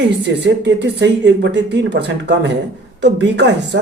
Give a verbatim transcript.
हिस्से से तैंतीस सही एक बटे तीन परसेंट कम है तो बी का हिस्सा